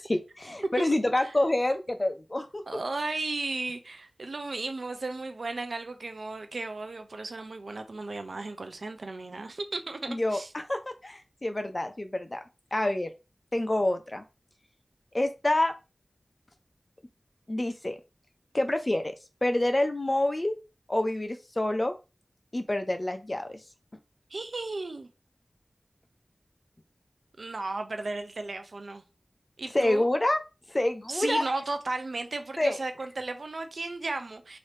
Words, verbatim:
Sí, pero si toca escoger, ¿qué te digo? Ay, es lo mismo, ser muy buena en algo que, no, que odio, por eso era muy buena tomando llamadas en call center, mira. Yo, sí es verdad, sí es verdad. A ver, tengo otra. Esta dice, ¿qué prefieres? ¿Perder el móvil o vivir solo y perder las llaves? No, perder el teléfono. ¿Y tú? ¿Segura? ¿Segura? Sí, no, totalmente, porque, Sí. o sea, con teléfono, ¿a quién llamo?